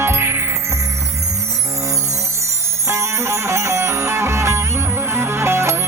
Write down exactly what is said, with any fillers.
(no speech)